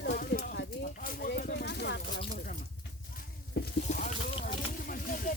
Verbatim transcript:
వచ్చేది